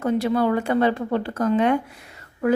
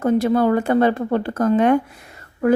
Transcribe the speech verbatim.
கொஞ்சமாக உளுத்தம்பருப்பு போட்டுக்கோங்க. உளு